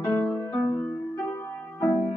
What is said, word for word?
(no speech)